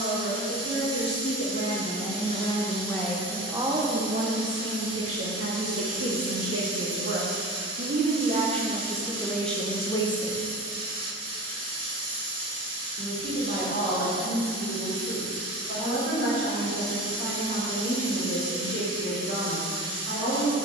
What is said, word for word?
However, if you're, you're speaking at random and in a random way, all in one and the same picture, as is the case in Shakespeare's work, then even the action of gesticulation is wasted. Repeated by all is indisputable truth. But however much I am able to find a combination of this in Shakespeare's drama, I always